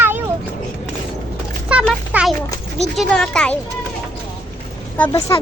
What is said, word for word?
Tayo. Sama tayo. Video na tayo. Babasag.